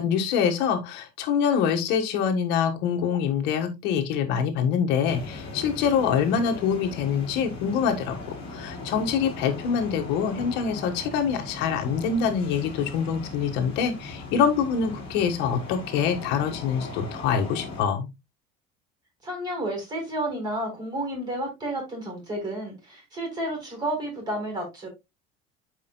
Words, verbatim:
뉴스에서 청년 월세 지원이나 공공임대 확대 얘기를 많이 봤는데 실제로 얼마나 도움이 되는지 궁금하더라고. 정책이 발표만 되고 현장에서 체감이 잘 안 된다는 얘기도 종종 들리던데 이런 부분은 국회에서 어떻게 다뤄지는지도 더 알고 싶어. 청년 월세 지원이나 공공임대 확대 같은 정책은 실제로 주거비 부담을 낮추고